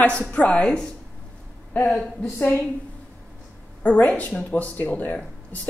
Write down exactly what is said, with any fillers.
my surprise, uh, the same arrangement was still there.